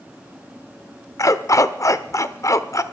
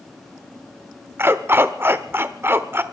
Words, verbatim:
(no speech)